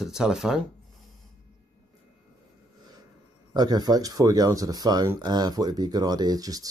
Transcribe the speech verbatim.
to the telephone. Okay folks, before we go onto the phone, uh, I thought it'd be a good idea just